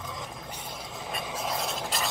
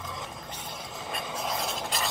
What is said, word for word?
(no speech)